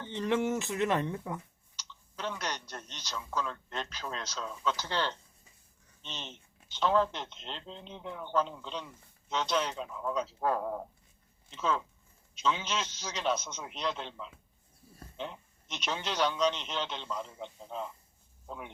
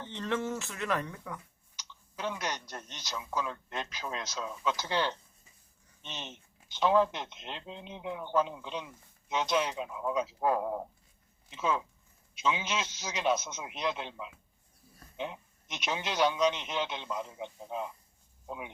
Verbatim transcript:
있는 수준 아닙니까? 그런데 이제 이 정권을 대표해서 어떻게 이 청와대 대변인이라고 하는 그런 여자애가 나와가지고 이거 경제수석에 나서서 해야 될 말, 예? 이 경제장관이 해야 될 말을 갖다가 오늘